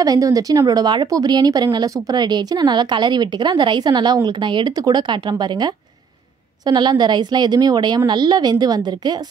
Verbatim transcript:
வெந்து வந்துருச்சு. நம்மளோட வாழைப்பூ பிரியாணி பாருங்கள் நல்லா சூப்பராக ரெடி ஆயிடுச்சு. நான் நல்லா கலரி விட்டுக்கிறேன். அந்த ரைஸை நல்லா உங்களுக்கு நான் எடுத்து கூட காட்டுறேன் பாருங்கள். ஸோ நல்லா அந்த ரைஸ்லாம் எதுவுமே உடையாமல் நல்லா வெந்து வந்திருக்கு.